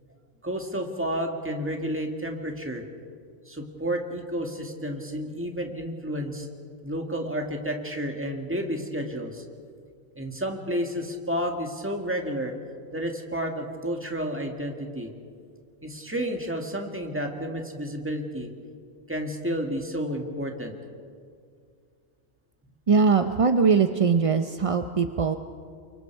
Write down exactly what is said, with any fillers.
Coastal fog can regulate temperature, support ecosystems, and even influence local architecture and daily schedules. In some places, fog is so regular that it's part of cultural identity. It's strange how something that limits visibility can still be so important. Yeah, fog really changes how people